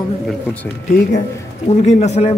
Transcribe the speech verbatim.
बिल्कुल सही, ठीक है। उनकी नस्लें